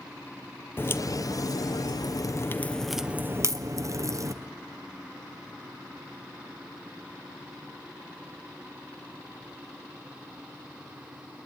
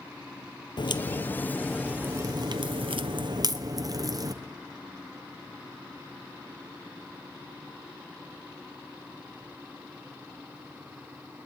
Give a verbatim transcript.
(no speech)